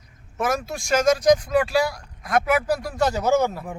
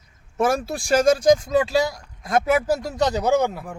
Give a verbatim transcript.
परंतु शेजारच्याच प्लॉटला हा प्लॉट पण तुमचाच आहे, बरोबर ना? बरोबर.